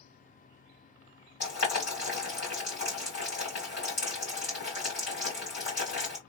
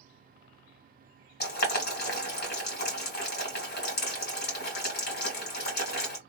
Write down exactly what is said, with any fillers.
(no speech)